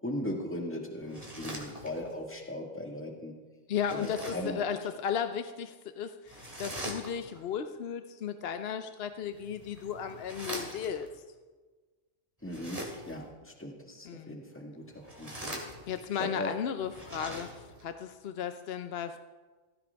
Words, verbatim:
unbegründet irgendwie Groll aufstaut bei Leuten. Ja, und das, ist, also das Allerwichtigste ist, dass du dich wohlfühlst mit deiner Strategie, die du am Ende wählst. Mhm. Ja, stimmt, das ist mhm. auf jeden Fall ein guter Punkt. Jetzt mal eine andere Frage. Hattest du das denn bei